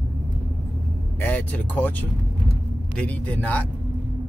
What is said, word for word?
add to the culture. Diddy did not.